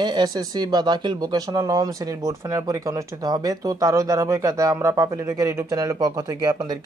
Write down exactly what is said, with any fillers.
SSC বা দাখিল vocational নবম শ্রেণীর বোর্ড ফাইনাল পরীক্ষা অনুষ্ঠিত হবে। তো তারই ধারাবাহিকতায় আমরা পাপেল এডুকেয়ার ইউটিউব চ্যানেলের পক্ষ থেকে আপনাদের